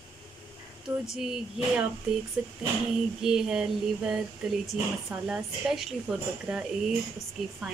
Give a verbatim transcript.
तो जी ये आप देख सकते हैं, ये है लीवर कलेजी मसाला स्पेशली फॉर बकरा ईद, उसकी फाइन